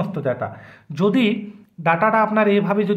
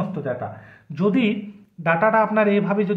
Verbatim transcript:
সমস্ত ডাটা। যদি ডাটাটা আপনার এইভাবে